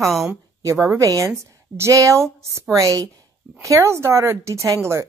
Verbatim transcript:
comb, your rubber bands, gel, spray, Carol's Daughter Detangler